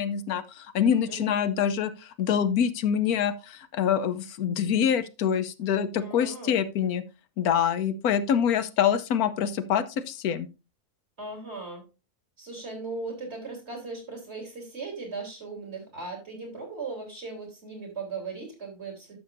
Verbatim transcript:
я не знаю, они начинают даже долбить мне, э, в дверь, то есть до такой М. степени. Да, и поэтому я стала сама просыпаться в семь. Ага. Слушай, ну ты так рассказываешь про своих соседей, да, шумных, а ты не пробовала вообще вот с ними поговорить, как бы обсудить